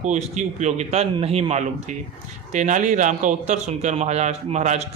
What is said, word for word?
को इसकी उपयोगिता नहीं मालूम थी। तेनालीराम का उत्तर सुनकर महाराज महाराज